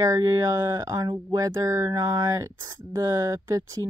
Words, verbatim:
area on whether or not the fifteen